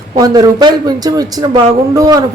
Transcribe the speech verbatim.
వంద రూపాయలు పింఛం ఇచ్చిన బాగుండు అను